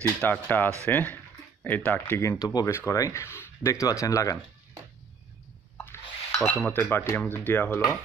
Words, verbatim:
যে তারটা আছে এই তারটি কিন্তু প্রবেশ করাই, দেখতে পাচ্ছেন লাগান। প্রথমত বাটি আমাদের দেওয়া হলো।